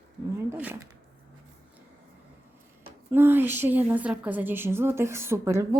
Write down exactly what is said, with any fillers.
No i dobra. No, jeszcze jedna zdrabka za dziesięć złotych. Super.